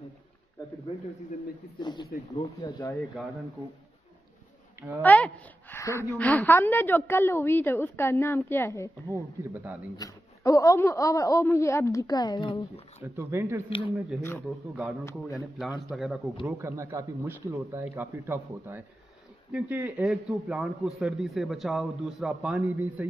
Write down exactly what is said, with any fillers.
या फिर winter season में किस तरीके से ग्रो किया जाए गार्डन को। में हमने जो कल हुई था उसका नाम क्या है वो फिर बता देंगे, ओ, ओ, ओ, ओ मुझे अब दिखाएगा। तो विंटर सीजन में जो है दोस्तों गार्डन को यानी प्लांट्स वगैरह को ग्रो करना काफ़ी मुश्किल होता है, काफ़ी टफ होता है, क्योंकि एक तो प्लांट को सर्दी से बचाओ, दूसरा पानी भी सही